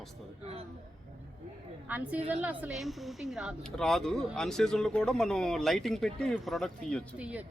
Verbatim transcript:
వస్తుంది. అన్ సీజన్ లో అసలు ఏం ఫ్రూటింగ్ రాదు రాదు అన్ సీజన్ లో కూడా మనం లైటింగ్ పెట్టి ప్రొడక్ట్ తీయొచ్చు.